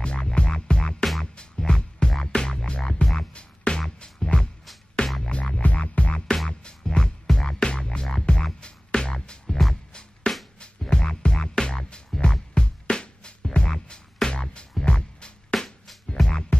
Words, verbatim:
(no speech)